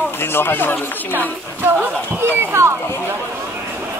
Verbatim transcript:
林の始まる。新聞。